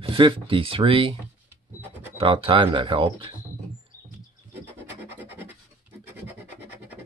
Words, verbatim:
fifty-three. About time that helped.